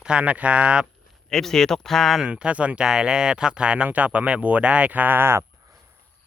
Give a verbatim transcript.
ท่านนะครับ เอฟ ซี ทุกท่านถ้าสนใจและทักทายน้องจอบกับแม่โบได้ครับ